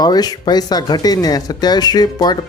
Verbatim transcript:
ચોવીસ પૈસા ઘટીને સત્યાવીસ પોઈન્ટ